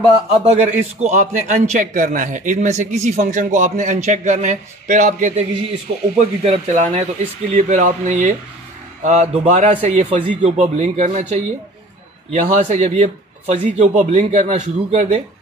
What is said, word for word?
अब अगर इसको आपने अनचेक करना है, इनमें से किसी फंक्शन को आपने अनचेक करना है, फिर आप कहते हैं कि जी इसको ऊपर की तरफ चलाना है, तो इसके लिए फिर आपने ये दोबारा से ये फजी के ऊपर ब्लिंक करना चाहिए। यहाँ से जब ये फजी के ऊपर ब्लिंक करना शुरू कर दे